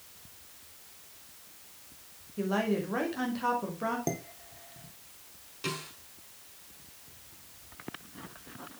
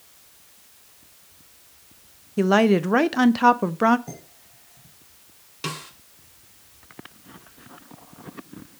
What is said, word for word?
He lighted right on top of Brown.